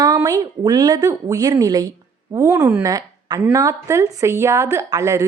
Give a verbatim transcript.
உண்ணாமை உள்ளது உயிர்நிலை ஊனுண்ண அண்ணாத்தல் செய்யாது அலறு.